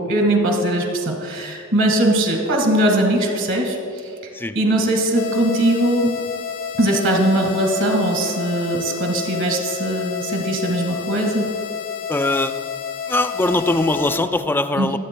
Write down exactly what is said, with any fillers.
Eu nem posso dizer a expressão, mas somos quase melhores amigos, percebes? Sim. E não sei se contigo, não sei se estás numa relação ou se, se quando estiveste se sentiste a mesma coisa. Uh, não, agora não estou numa relação, estou fora fora. Uhum.